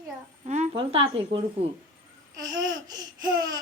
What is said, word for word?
వాళ్ళ తాతయ్య కొడుకు